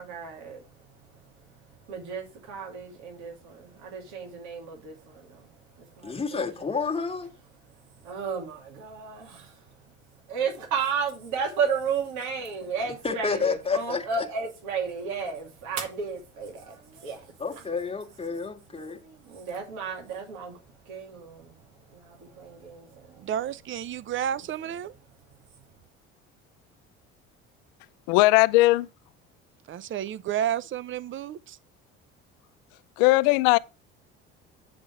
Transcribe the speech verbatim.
I got Majestic College and this one. I just changed the name of this one though. Did you say Pornhub? Oh my god. It's called, that's for the room name. X-rated. Pornhub X-rated. Yes, I did say that. Yes. Okay, okay, okay. That's my that's my game room. I'll be playing games. Dark skin, you grab some of them? What I do? I said you grab some of them boots? Girl, they not